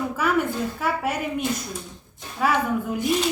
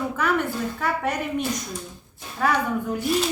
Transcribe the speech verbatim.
Руками злегка перемішую разом з олією.